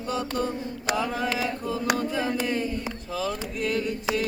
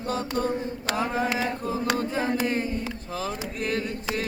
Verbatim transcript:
কত তারা এখনো জানে স্বর্গের চেয়ে